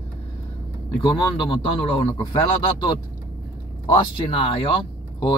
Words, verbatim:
mikor mondom a tanulónak a feladatot, azt csinálja,